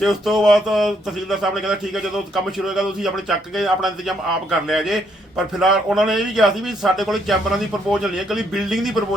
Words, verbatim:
ਤੇ ਉਸ ਤੋਂ ਬਾਅਦ ਤਹਿਸੀਲਦਾਰ ਸਾਹਿਬ ਨੇ ਕਹਿੰਦਾ ਠੀਕ ਹੈ ਜਦੋਂ ਕੰਮ ਸ਼ੁਰੂ ਹੋਏਗਾ ਤੁਸੀਂ ਆਪਣੇ ਚੱਕ ਕੇ ਆਪਣਾ ਇੰਤਜ਼ਾਮ ਆਪ ਕਰ ਲਿਆ ਜੇ। ਪਰ ਫਿਲਹਾਲ ਉਹਨਾਂ ਨੇ ਇਹ ਵੀ ਕਿਹਾ ਸੀ ਵੀ ਸਾਡੇ ਕੋਲ ਚੈਂਬਰਾਂ ਦੀ ਪ੍ਰਪੋਜ਼ਲ ਨਹੀਂ ਹੈ, ਇਕੱਲੀ ਬਿਲਡਿੰਗ ਦੀ ਪ੍ਰਪੋਜ਼ਲ